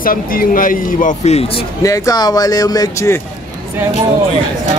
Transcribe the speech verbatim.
Something I bafethu. Necaba le uMacG. Siyabonga.